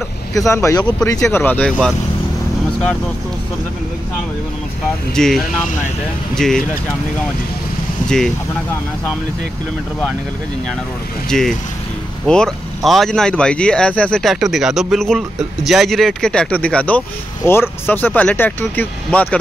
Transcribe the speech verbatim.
किसान भाइयों को परिचय करवा दो एक बार। नमस्कार दोस्तों, सबसे पहले किसान भाइयों को नमस्कार जी। मेरा नाम नाहिद है जी, जिला शामली गाँव जी। अपना काम है शामली से एक किलोमीटर बाहर निकल के जिंजाना रोड पर जी जी। और आज नाहिद भाई जी ऐसे ऐसे ट्रैक्टर दिखा दो, बिल्कुल जायज रेट के ट्रैक्टर दिखा दो। और सबसे पहले ट्रैक्टर की बात कर